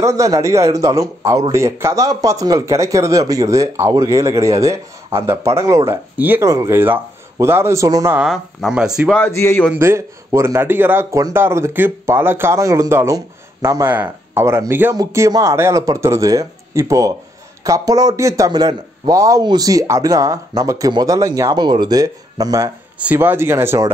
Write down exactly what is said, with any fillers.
சிறந்த நடிகராக இருந்தாலும் அவருடைய கதாபாத்திரங்கள் கிடைக்கிறது அப்படிங்கிறது அவர் கையில் கிடையாது, அந்த படங்களோட இயக்குநர்கள் கையில் தான். உதாரணத்துக்கு சொல்லணும்னா நம்ம சிவாஜியை வந்து ஒரு நடிகராக கொண்டாடுறதுக்கு பல காரணங்கள் இருந்தாலும் நம்ம அவரை மிக முக்கியமாக அடையாளப்படுத்துறது இப்போது கப்பலோட்டிய தமிழன் வ உ சி அப்படின்னா நமக்கு முதல்ல ஞாபகம் வருது நம்ம சிவாஜி கணேசனோட